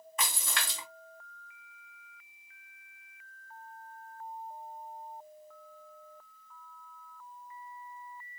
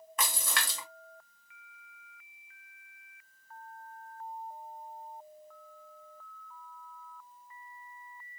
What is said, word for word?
(no speech)